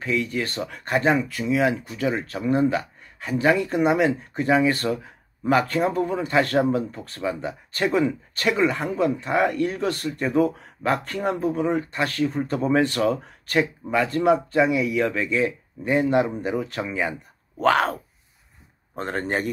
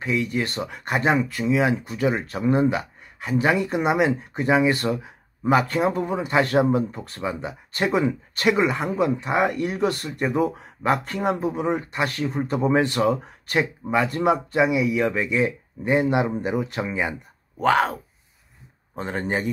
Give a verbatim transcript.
페이지에서 가장 중요한 구절을 적는다. 한 장이 끝나면 그 장에서 마킹한 부분을 다시 한번 복습한다. 책은 책을 한 권 다 읽었을 때도 마킹한 부분을 다시 훑어보면서 책 마지막 장의 여백에 내 나름대로 정리한다. 와우! 오늘은 여기